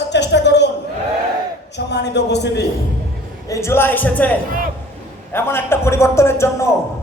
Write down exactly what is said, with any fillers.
চেষ্টা করুন। সম্মানিত উপস্থিতি, এই জুলাই এসেছে এমন একটা পরিবর্তনের জন্য